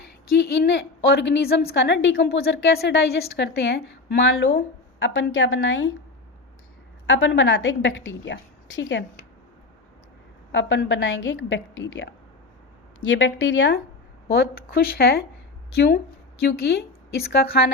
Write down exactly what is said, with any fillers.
कि इन ऑर्गेनिजम्स का ना डिकम्पोजर कैसे डाइजेस्ट करते हैं। मान लो अपन क्या बनाएं, अपन बनाते एक बैक्टीरिया, ठीक है, अपन बनाएंगे एक बैक्टीरिया। ये बैक्टीरिया बहुत खुश है, क्यों? क्योंकि इसका खाना